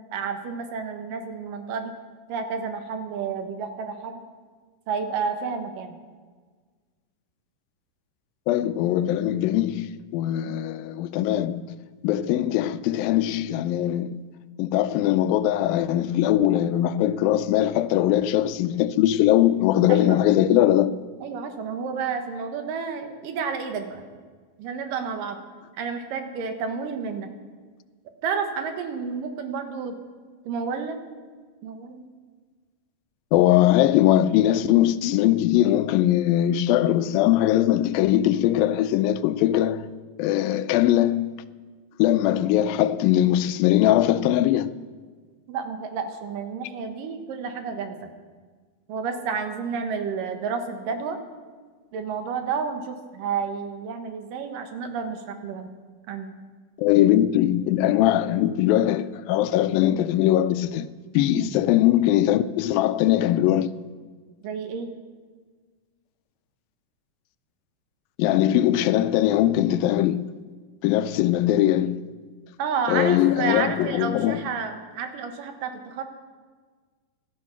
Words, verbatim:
عارفين مثلا الناس اللي من المنطقة دي فيها كذا محل بيبيع كذا حاجة، فيبقى فيها مكان. طيب هو كلامك جميل و... وتمام، بس انت حطيتي هامش. يعني انت عارف ان الموضوع ده يعني في الاول هيبقى محتاج راس مال حتى لو قليل شويه، بس محتاج فلوس في الاول. واخده بالك من حاجه زي كده ولا لا؟ ايوه عشان ما هو بقى في الموضوع ده ايدي على ايدك بقى عشان نبدا مع بعض. انا محتاج تمويل منك. تعرف اماكن ممكن برضو تمولك؟ هو عادي، ما في ناس في مستثمرين كتير ممكن يشتغلوا، بس اهم حاجه لازم تكريت الفكره بحيث ان هي تكون فكره آه، كامله. لما تجيها لحد من المستثمرين يعرف يقتنع بيها. لا ما تقلقش من الناحيه دي، كل حاجه جاهزه. هو بس عايزين نعمل دراسه جدوى للموضوع ده ونشوف هيعمل ازاي عشان نقدر نشرح لهم عنه. طيب انت الانواع، يعني انت دلوقتي خلاص عرفنا ان انت تعملي ورد ستان. في الستان ممكن يتعمل بصناعات تانية جنب الورد. زي ايه؟ يعني في اوبشنات تانية ممكن تتعمل بنفس الماتيريال. اه عارف عارف الاوشحه عارف الاوشحه بتاعت التخطيط.